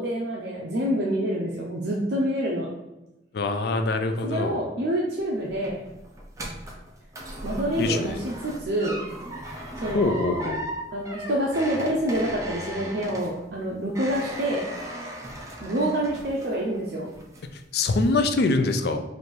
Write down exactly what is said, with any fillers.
電話で全部見れるんですよ。もうずっと見れるの。ああ、なるほど。それを YouTube で間取りを出しつつ、そのあの人が住んでたり住んでなかったりする部屋をあの録画して動画にしてる人がいるんですよ。そんな人いるんですか？